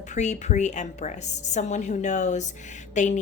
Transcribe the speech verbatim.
pre-pre-empress, someone who knows they need